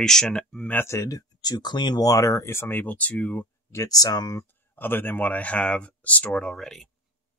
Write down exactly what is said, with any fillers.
method to clean water if I'm able to get some other than what I have stored already.